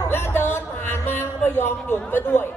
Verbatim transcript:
แล้วเดินผ่านมาก็ไม่ยอมหยุดซะด้วย